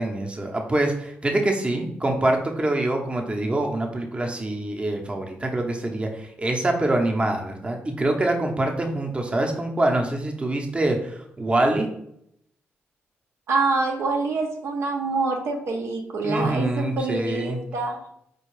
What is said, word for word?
en eso. Ah, pues, fíjate que sí, comparto, creo yo, como te digo, una película así eh, favorita, creo que sería esa, pero animada, ¿verdad? Y creo que la comparte juntos, ¿sabes con cuál? No sé si tuviste Wally. Ay, Wall-E es un amor de película, es Ujú, súper sí. linda.